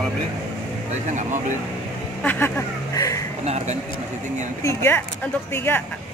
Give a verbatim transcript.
Kalau beli, tadi saya nggak mau beli. Karena harganya masih tinggi. Tiga untuk tiga.